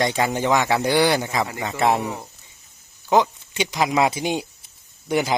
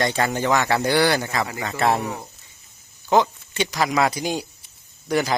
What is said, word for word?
ใจกันนะจะว่ากันเด้อนะครับการก็ทิศพันธ์มาที่นี่เดินถ่าย